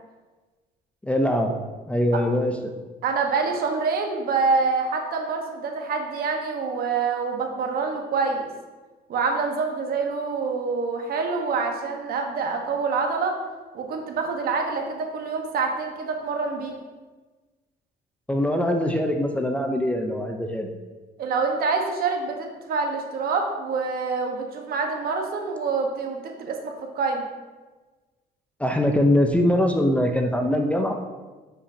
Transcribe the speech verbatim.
العب، ايوه يا باشا. انا بقالي شهرين ب... حتى المارس ده تحدي يعني و... وبتمرن له كويس، وعامله نظام غذائي له حلو عشان ابدا اقوي العضله. وكنت باخد العجله كده كل يوم ساعتين كده اتمرن بيه. طب لو انا عايز اشارك مثلا اعمل ايه لو عايز اشارك؟ لو انت عايز تشارك بتدفع الاشتراك و... وبتشوف ميعاد الماراثون وبت... وبتكتب اسمك في القائمه. احنا كان في ماراثون كانت عاملاه الجامعه،